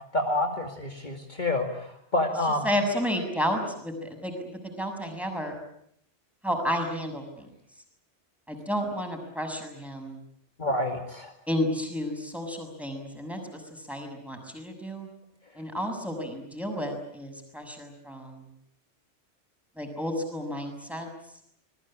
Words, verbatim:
the author's issues too. But um, I have so many doubts with the, the, but the doubts I have are how I handle things. I don't want to pressure him right into social things, and that's what society wants you to do. And also what you deal with is pressure from like old school mindsets